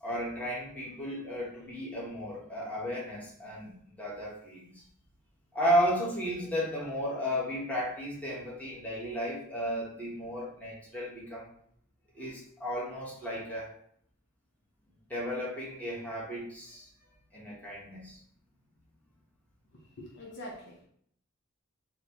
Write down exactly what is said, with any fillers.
or train people uh, to be a more uh, awareness and the other feelings. I also feels that the more uh, we practice the empathy in daily life, uh, the more natural become is almost like a developing a habits in a kindness. Exactly.